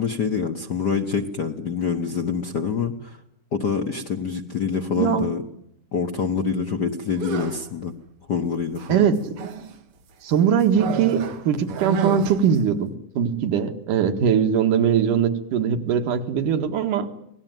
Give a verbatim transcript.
Ama şey de geldi, Samurai Jack geldi. Bilmiyorum izledin mi sen ama o da işte müzikleriyle falan da Ya ortamlarıyla çok etkileyicidir aslında. Konularıyla falan. evet, Samurai Jack'i çocukken falan çok izliyordum. Tabii ki de. Ee, televizyonda, televizyonda çıkıyordu. Hep böyle takip ediyordum ama